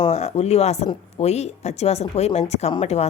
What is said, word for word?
ఉల్లి వాసన పోయి పచ్చి వాసన పోయి మంచి కమ్మటి వాసన